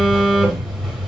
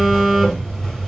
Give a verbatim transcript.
(no speech)